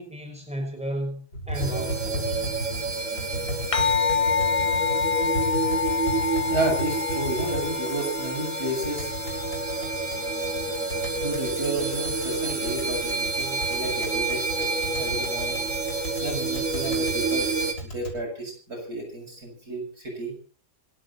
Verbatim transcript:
feels natural and warm. Yeah, it's true. You know, like because many places do ritual, you know, special day, but making it feel like every day special. You know, every morning, the meaningful and the people they practice the fe- things simplicity.